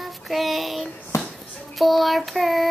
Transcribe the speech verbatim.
Grade four per